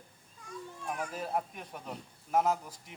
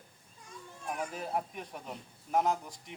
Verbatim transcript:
আমাদের আত্মীয় স্বজন নানা গোষ্ঠী